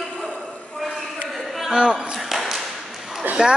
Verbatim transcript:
Well, that